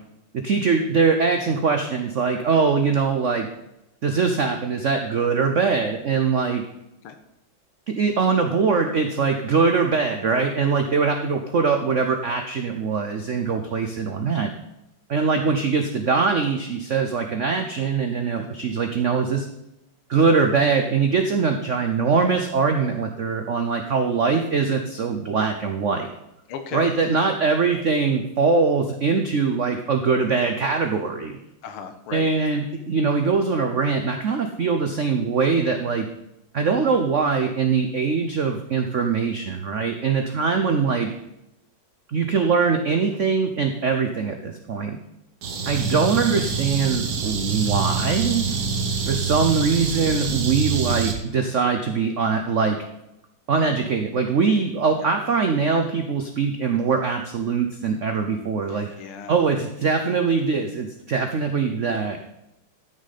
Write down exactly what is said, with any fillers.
the teacher, they're asking questions like, oh, you know, like, does this happen? Is that good or bad? And like, right. it, on the board, it's like good or bad, right? And like, they would have to go put up whatever action it was and go place it on that. And like, when she gets to Donnie, she says like an action, and then you know, she's like, you know, is this good or bad? And he gets in a ginormous argument with her on like how life isn't so black and white. Okay. Right? That not everything falls into like a good or bad category. Uh-huh. Right. And, you know, he goes on a rant, and I kind of feel the same way that, like, I don't know why in the age of information, right? In a time when, like, you can learn anything and everything at this point. I don't understand why, for some reason, we, like, decide to be, un like, uneducated. Like, we, oh, I find now people speak in more absolutes than ever before. Like, yeah. Oh, it's definitely this, it's definitely that.